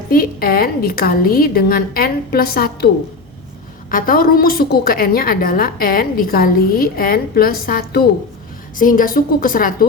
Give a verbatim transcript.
Berarti N dikali dengan N plus satu. Atau rumus suku ke N-nya adalah N dikali N plus satu. Sehingga suku ke seratus